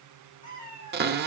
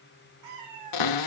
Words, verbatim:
(no speech)